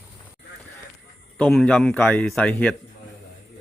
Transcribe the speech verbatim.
ต้มยำไก่ใส่เห็ด